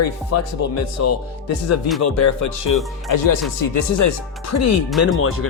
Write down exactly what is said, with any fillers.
Very flexible midsole. This is a Vivo barefoot shoe. As you guys can see, this is as pretty minimal as you're gonna